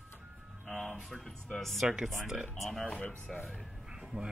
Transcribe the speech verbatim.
Um, circuit stud. Circuit stud. On our website.